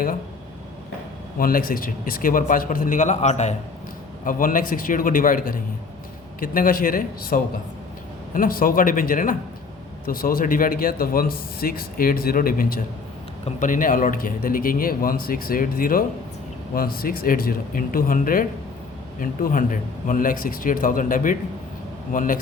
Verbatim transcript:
One lakh sixty eight, इसके ऊपर पाँच परसेंट निकाला, आठ आया। अब वन लाख सिक्सटी एट को डिवाइड करेंगे, कितने का शेयर है, सौ का, है ना, सौ का डिबेंचर है ना, तो सौ से डिवाइड किया तो one six eight zero debenture company ने अलॉट किया है। तो लिखेंगे one six eight zero one six eight zero into hundred into hundred one lakh sixty eight thousand debit, one lakh